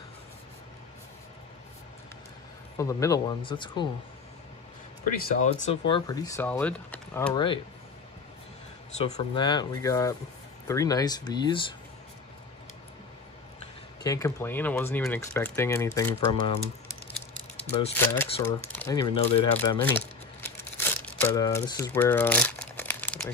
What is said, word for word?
Oh, the middle ones, that's cool. Pretty solid so far, pretty solid. All right. So from that, we got three nice V's. Can't complain. I wasn't even expecting anything from um, those packs, or I didn't even know they'd have that many. But uh, this is where uh,